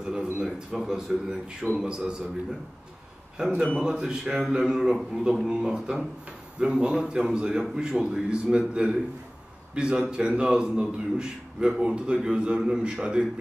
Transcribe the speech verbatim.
tarafından ittifakla söylenen kişi olması hasebiyle hem de Malatya şehirlerinin olarak burada bulunmaktan ve Malatya'mıza yapmış olduğu hizmetleri bizzat kendi ağzında duymuş ve orada da gözlerine müşahede etmiş.